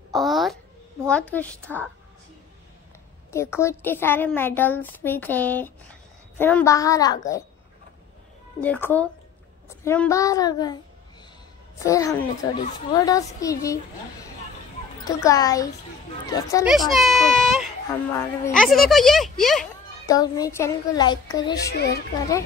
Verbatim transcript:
और बहुत कुछ था। देखो इतने सारे मेडल्स भी थे। फिर हम बाहर आ गए। देखो फिर हम बाहर आ गए। फिर हमने थोड़ी सी फोटोज की। तो गाइस कैसा लगा हमारा वीडियो? ऐसे देखो ये ये तो अपने चैनल को लाइक करें, शेयर करें।